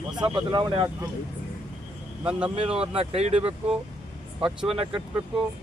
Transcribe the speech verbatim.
ಹೊಸ ಬದಲಾವಣೆ ಆಗ್ತೀನಿ. ನಾನು ನಂಬಿದವ್ರನ್ನ ಕೈ ಹಿಡಿಬೇಕು, ಪಕ್ಷವನ್ನು ಕಟ್ಟಬೇಕು.